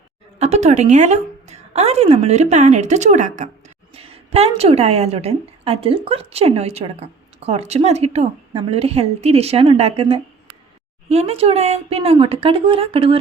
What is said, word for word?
അപ്പോൾ തുടങ്ങിയാലോ? ആദ്യം നമ്മളൊരു പാൻ എടുത്ത് ചൂടാക്കാം. പാൻ ചൂടായാലുടൻ അതിൽ കുറച്ച് എണ്ണ ഒഴിച്ചു കൊടുക്കാം. കുറച്ച് മതി കേട്ടോ, നമ്മളൊരു ഹെൽത്തി ഡിഷാണ് ഉണ്ടാക്കുന്നത്. എണ്ണ ചൂടായാൽ പിന്നെ അങ്ങോട്ട് കടുകൂറ കടുകൂറ